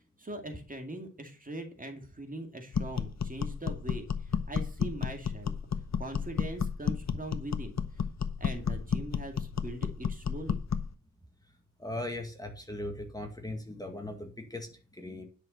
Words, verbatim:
So, standing straight and feeling strong change the way I see myself. Confidence comes from within, and the gym helps build it slowly. Uh, yes, absolutely. Confidence is the one of the biggest ingredient